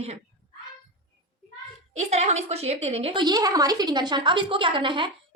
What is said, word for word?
हैं। इस तरह हम इसको शेप दे देंगे। तो ये है हमारी फिटिंग का निशान। अब इसको क्या करना है,